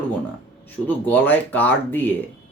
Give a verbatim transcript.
করবো না, শুধু গলায় কার্ড দিয়ে